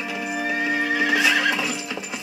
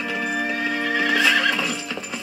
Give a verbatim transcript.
(no speech)